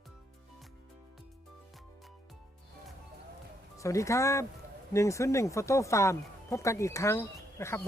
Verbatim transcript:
สวัสดีครับหนึ่งศูนย์หนึ่ง Photo Farm พบกันอีกครั้งนะครับ